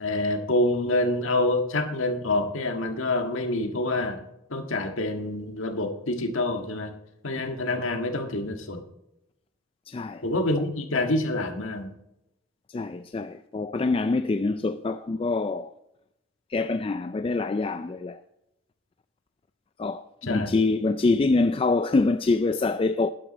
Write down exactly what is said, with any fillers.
แต่โกงเงินเอาชักเงินออกเนี่ยมันก็ไม่มีเพราะว่าต้องจ่ายเป็นระบบดิจิตอลใช่ไหมเพราะฉะนั้นพนักงานไม่ต้องถือเงินสดใช่ผมว่าเป็นวิธีการที่ฉลาดมากใช่ใช่พอพนักงานไม่ถือเงินสดปั๊บมันก็แก้ปัญหาไปได้หลายอย่างเลยแหละก็บัญชีบัญชีที่เงินเข้าคือบัญชีบริษัทไปตก